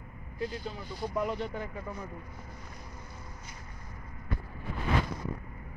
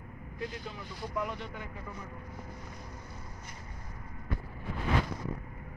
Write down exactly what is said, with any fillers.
পেটি টমেটো, খুব ভালো জাতের একটা টমেটো।